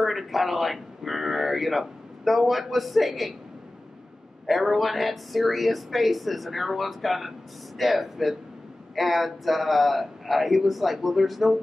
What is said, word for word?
and kind of like, you know, no one was singing. Everyone had serious faces, and everyone's kind of stiff, and and uh, uh, he was like, well, there's no